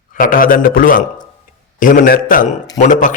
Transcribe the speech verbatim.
රට හදන්න පුළුවන්. එහෙම නැත්නම් මොන